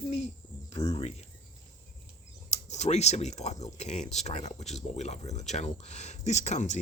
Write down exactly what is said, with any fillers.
Sydney Brewery. three seventy-five milliliter cans straight up, which is what we love here on the channel. This comes